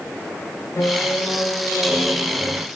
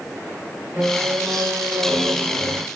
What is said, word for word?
(no speech)